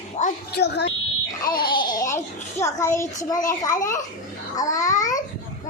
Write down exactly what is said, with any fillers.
সকালে সকালে বিচ্ছি বলে এখানে আবার